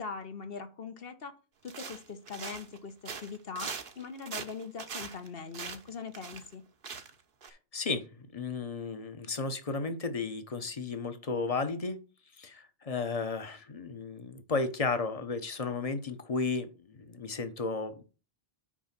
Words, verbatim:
adattare in maniera concreta tutte queste scadenze, queste attività, in maniera da organizzarsi anche al meglio. Cosa ne pensi? Sì, mhmm, sono sicuramente dei consigli molto validi. Ehm, mhmm, poi è chiaro, vabbè, ci sono momenti in cui, mhmm, mi sento